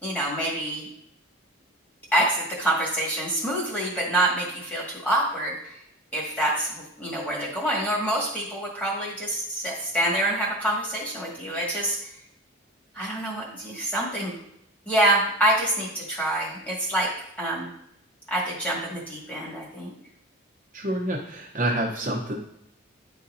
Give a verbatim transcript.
you know, maybe exit the conversation smoothly, but not make you feel too awkward if that's, you know, where they're going. Or most people would probably just sit, stand there and have a conversation with you. It just, I don't know what, something, yeah, I just need to try. It's like, um, I have to jump in the deep end, I think. Sure, yeah. And I have something